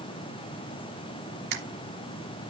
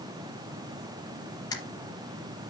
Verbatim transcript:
(no speech)